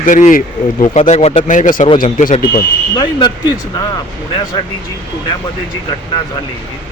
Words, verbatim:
तरी धोकादायक वाटत नाही का सर्व जनतेसाठी पण? नाही, नक्कीच ना. पुण्यासाठी जी पुण्यामध्ये जी घटना झाली